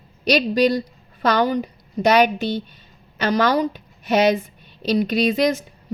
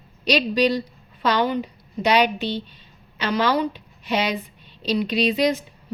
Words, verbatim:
It bill found that the amount has increased